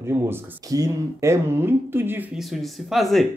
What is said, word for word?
de músicas, que é muito difícil de se fazer.